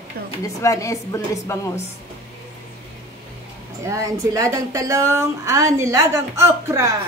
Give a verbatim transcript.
This one is bunlis bangus. Ayan, siladang talong, ah, nilagang okra.